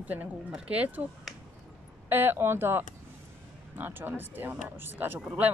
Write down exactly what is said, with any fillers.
nego u marketu. E, onda, znači onda ste ono, što se kaže, u problemu.